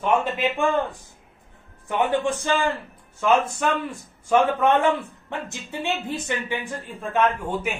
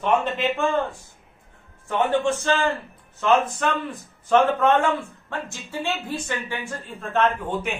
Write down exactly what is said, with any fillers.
solve the papers, solve the question, solve the sums, solve the problems। मतलब जितने भी sentences इस प्रकार के होते